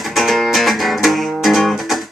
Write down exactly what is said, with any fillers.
(no speech)